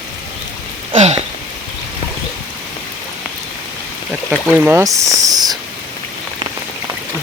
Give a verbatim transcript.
একটা কই মাছ।